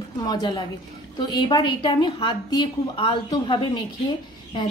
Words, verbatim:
মজা লাগে। তো এবার এটা আমি হাত দিয়ে খুব আলতোভাবে মেখে